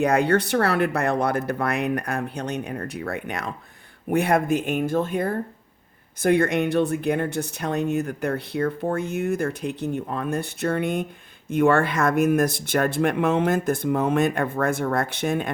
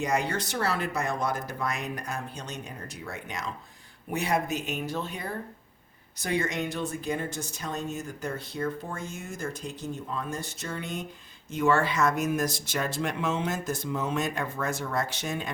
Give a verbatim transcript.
Yeah, you're surrounded by a lot of divine um, healing energy right now. We have the angel here. So your angels, again, are just telling you that they're here for you. They're taking you on this journey. You are having this judgment moment, this moment of resurrection and